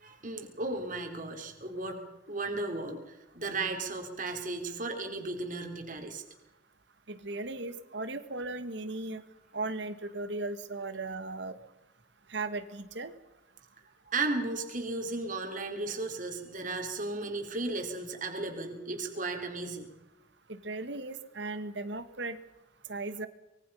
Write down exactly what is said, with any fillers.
Mm, oh my gosh, what Wonderwall, the rites of passage for any beginner guitarist. It really is. Are you following any uh, online tutorials or uh, have a teacher? I'm mostly using online resources. There are so many free lessons available. It's quite amazing. It really is, and democratizes